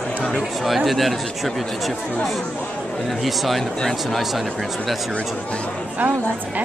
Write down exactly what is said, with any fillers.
So I did that as a tribute to Chip Foose. And then he signed the prints and I signed the prints, but that's the original painting. Oh, that's excellent.